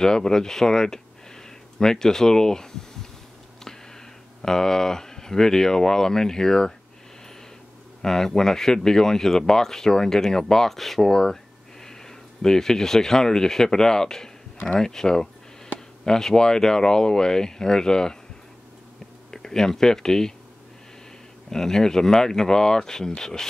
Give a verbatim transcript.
But I just thought I'd make this little uh, video while I'm in here uh, when I should be going to the box store and getting a box for the fifty-six hundred to ship it out. Alright, so that's wide out all the way. There's a M fifty, and here's a Magnavox and a